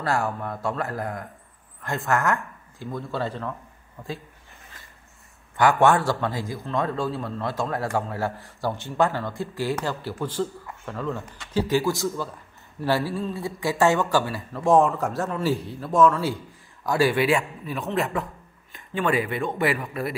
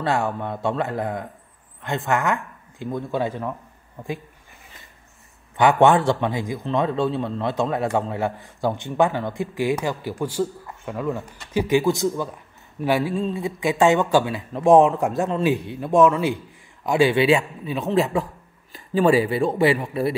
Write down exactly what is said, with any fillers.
nào mà tóm lại là hay phá thì mua những con này cho nó, nó thích. Phá quá dập màn hình thì cũng không nói được đâu, nhưng mà nói tóm lại là dòng này là dòng ThinkPad là nó thiết kế theo kiểu quân sự, phải nói luôn là thiết kế quân sự bác ạ. Nên là những cái, cái tay bác cầm này này, nó bo, nó cảm giác nó nỉ, nó bo nó nỉ. À, để về đẹp thì nó không đẹp đâu, nhưng mà để về độ bền hoặc để